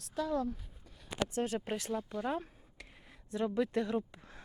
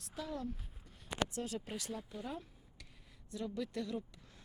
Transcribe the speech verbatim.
Встала, а це вже прийшла пора зробити груп...